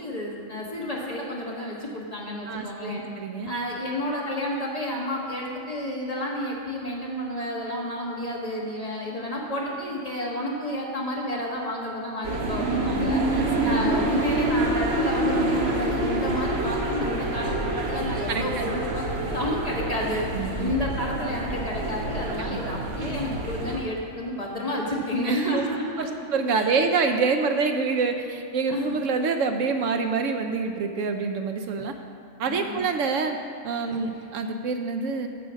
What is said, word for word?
சீர்வரிசையில கொஞ்சம் கொஞ்சம் வச்சு கொடுத்தாங்கன்னு வச்சுக்கோங்களேன். என்னோட கல்யாணத்தப்ப என் அம்மா எடுத்துட்டு இதெல்லாம் நீ எப்படி மெயின்டைன் பண்ணுவ, இதெல்லாம் உன்னால முடியாது, நீ இதை வேணா போட்டுட்டு இதுக்கு உனக்கு ஏற்ற மாதிரி வேற ஏதாவது வாங்குறதுன்னா வாங்கிக்கோ அப்படின்னாங்க. உண்மையிலே நான் அந்த இடத்துல வந்து இந்த மாதிரி சவுண்ட் கிடைக்காது, இந்த காலத்துல எனக்கு கிடைக்காது, அதனால இதை அப்படியே எனக்கு கொடுங்கன்னு எடுத்து பத்திரமா வச்சுருக்கீங்க. பாருங்க அதே தான் இதே மாதிரி தான் எங்கள் வீடு எங்கள் குடும்பத்தில் வந்து அது அப்படியே மாறி மாறி வந்துக்கிட்டு இருக்கு அப்படின்ற மாதிரி சொல்லலாம். அதே போல் அந்த அது பேர் என்னது